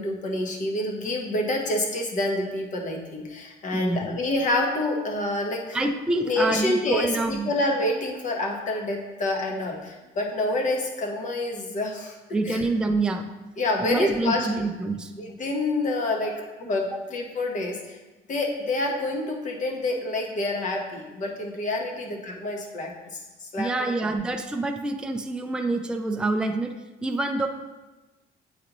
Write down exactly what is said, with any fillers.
to punish. He will give better justice than the people, I think. And Yeah. we have to, uh, like, I think in uh, this ancient days, whole um, people are waiting for after death uh, and all. But nowadays, karma is, uh, returning them, yeah, yeah, very much going to fast. be influenced. Within uh, like uh, three, four days, they they are going to pretend they like they are happy, but in reality, the karma is slack, Yeah, slapping yeah, them. that's true. But we can see human nature was our like it. Even though